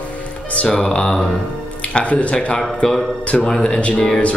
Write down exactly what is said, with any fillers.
So um, after the tech talk, go to one of the engineers